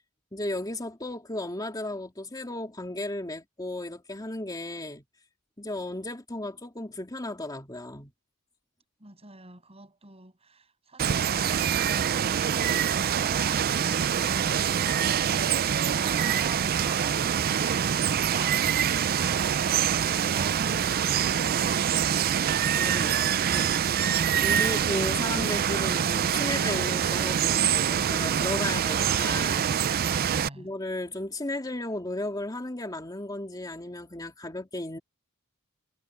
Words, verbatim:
이제 여기서 또 그 엄마들하고 또 새로 관계를 맺고 이렇게 하는 게 이제 언제부턴가 조금 불편하더라고요. 맞아요. 그것도 사실 엄마들이랑 미리 그 사람들끼리 좀 친해지려고 뭔가 들어가야 되니까 네. 이거를 좀 친해지려고 노력을 하는 게 맞는 건지 아니면 그냥 가볍게